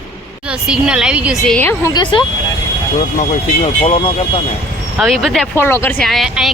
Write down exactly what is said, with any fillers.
તો સિગ્નલ આવી ગયું છે હે હું કહેશો સુરતમાં કોઈ સિગ્નલ ફોલો ન કરતા ને હવે બધા ફોલો કરશે.